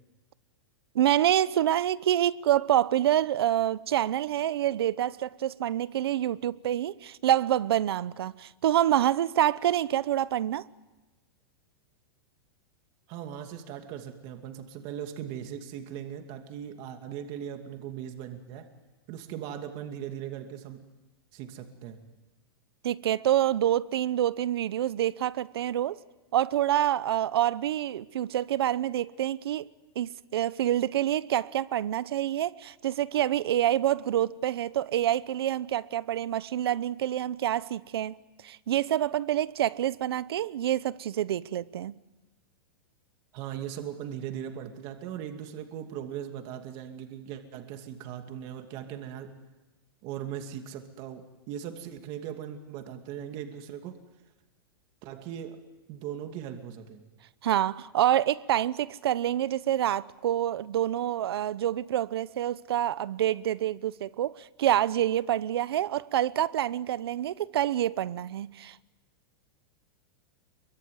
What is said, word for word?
मैंने सुना है कि एक पॉपुलर चैनल है ये डेटा स्ट्रक्चर्स पढ़ने के लिए यूट्यूब पे ही, लव बब्बर नाम का। तो हम वहां से स्टार्ट करें क्या थोड़ा पढ़ना? हाँ, वहाँ से स्टार्ट कर सकते हैं अपन। सबसे पहले उसके बेसिक्स सीख लेंगे ताकि आ- आगे के लिए अपने को बेस बन जाए। फिर उसके बाद अपन धीरे धीरे करके सब सीख सकते हैं। ठीक है, तो दो तीन दो तीन वीडियोस देखा करते हैं रोज। और थोड़ा अ, और भी फ्यूचर के बारे में देखते हैं कि इस फील्ड के लिए क्या क्या पढ़ना चाहिए। जैसे कि अभी एआई बहुत ग्रोथ पे है, तो एआई के लिए हम क्या क्या पढ़ें, मशीन लर्निंग के लिए हम क्या सीखें। ये सब अपन पहले एक चेकलिस्ट बना के ये सब चीज़ें देख लेते हैं। हाँ, ये सब अपन धीरे धीरे पढ़ते जाते हैं और एक दूसरे को प्रोग्रेस बताते जाएंगे कि क्या क्या क्या सीखा तूने और क्या क्या नया और मैं सीख सकता हूँ। ये सब सीखने के अपन बताते जाएंगे एक दूसरे को, ताकि दोनों की हेल्प हो सके। हाँ, और एक टाइम फिक्स कर लेंगे, जैसे रात को दोनों अ, जो भी प्रोग्रेस है उसका अपडेट दे दे एक दूसरे को कि आज ये ये पढ़ लिया है, और कल का प्लानिंग कर लेंगे कि कल ये पढ़ना है।